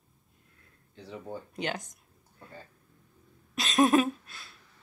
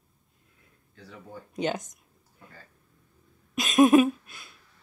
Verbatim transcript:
Is it a boy? Yes. Okay.